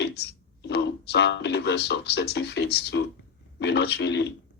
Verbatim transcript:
faith. You know, some believers of certain faiths too may not really